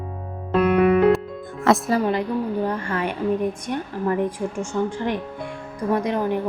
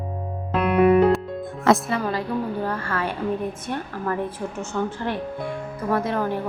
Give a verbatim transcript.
আসসালামু আলাইকুম বন্ধুরা, হাই, আমি রেজিয়া। আমার এই ছোট্ট সংসারে তোমাদের অনেক